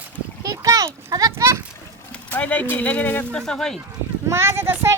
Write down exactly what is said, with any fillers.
हे काय? हा बघ का? पहिलं की लगेच लगेच कसं होईल? माझं कसं